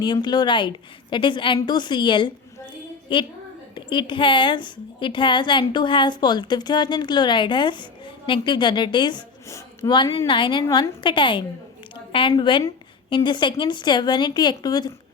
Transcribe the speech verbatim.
sodium chloride, that is N two C l. It it has it has N two has positive charge and chloride has negative charge, that is one and nine and one cation. And when in the second step, when it reacts with